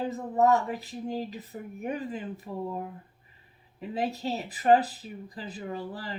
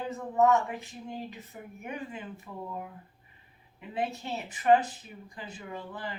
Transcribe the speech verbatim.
There's a lot that you need to forgive them for, and they can't trust you because you're alone.